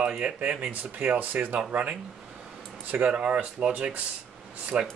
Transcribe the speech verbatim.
Yet there means the P L C is not running. So go to R S Logix, select